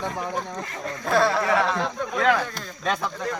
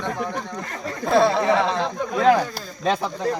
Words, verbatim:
Desktop